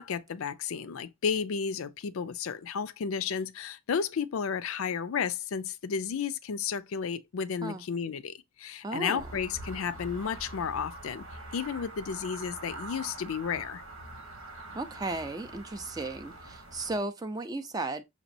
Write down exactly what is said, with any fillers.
get the vaccine, like babies or people with certain health conditions, those people are at higher risk since the disease can circulate within the Huh. community. And Oh. outbreaks can happen much more often, even with the diseases that used to be rare. Okay, interesting. So, from what you said,